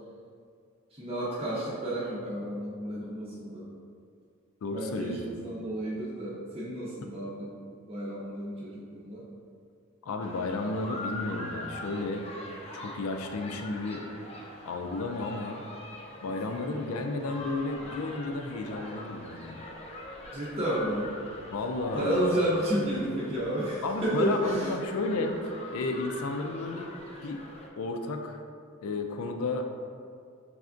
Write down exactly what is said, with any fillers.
Şimdi artık karşılık veremem kanka. Moralim nasıldı? Doğru Belki söylüyorsun. yaşımızdan dolayıdır da. Senin nasıldı abi bayramların çocukluğunda? Abi bayramları bilmiyorum ya. Şöyle çok yaşlıymışım gibi algılama ama bayramların gelmeden böyle bir önceden heyecanlanırım ben ya. Cidden mi? Para Vallahi alacağın için miydi peki abi? abi para abi bak şöyle e, insanların böyle bir ortak e, konuda